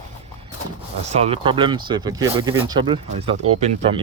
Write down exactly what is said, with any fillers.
I solve the problem. So if a cable give in trouble, I start opening from